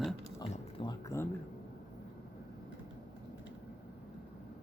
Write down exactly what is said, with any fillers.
né? Olha lá, tem uma câmera.